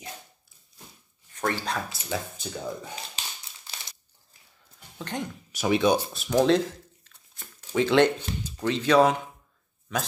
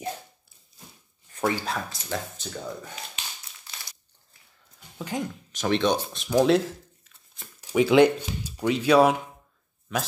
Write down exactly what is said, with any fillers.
Yeah. Three packs left to go. Okay, so we got Small Lid, Wiglet, Graveyard,